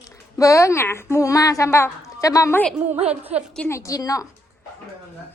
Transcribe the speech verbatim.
เบิ้งน่ะหมูมาซ้ำเบาจะมาไม่เห็ดหมูไม่เห็ดเห็ดกินให้กินเนาะ